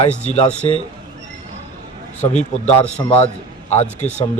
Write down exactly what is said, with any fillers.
इस जिला से सभी पोद्दार समाज आज के सम्मेलन